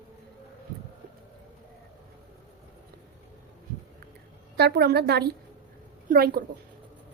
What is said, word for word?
তারপর আমরা দাড়ি ড্রয়িং করব।